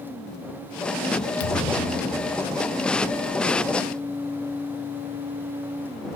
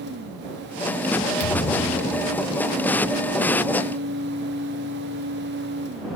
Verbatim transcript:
(no speech)